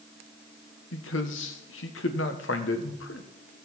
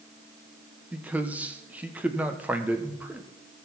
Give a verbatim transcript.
because he could not find it in print.